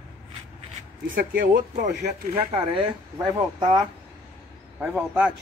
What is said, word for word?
Isso aqui é outro projeto que o jacaré vai voltar. Vai voltar